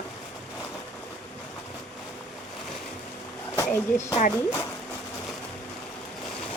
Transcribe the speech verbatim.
এই যে শাড়ি,